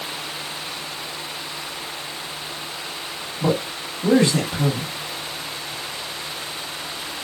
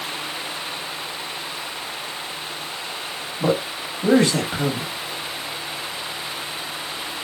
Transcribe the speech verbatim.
But where is that coming?